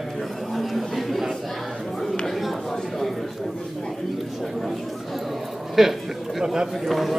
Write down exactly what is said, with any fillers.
That's what you want.